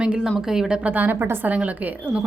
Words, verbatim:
എങ്കിൽ നമുക്ക് ഇവിടെ പ്രധാനപ്പെട്ട സ്ഥലങ്ങളൊക്കെ ഒന്ന്